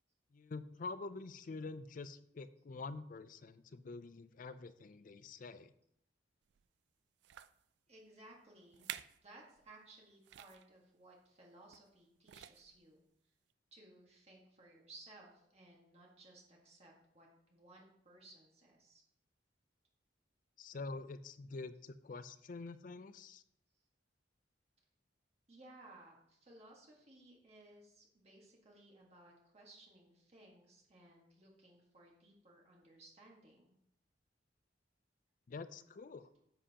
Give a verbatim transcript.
You probably shouldn't just pick one person to believe everything they say. Exactly. That's actually part of what philosophy teaches you to think for yourself and not just accept what one person says. So it's good to question things. Yeah, philosophy is basically about questioning things and looking for deeper understanding. That's cool.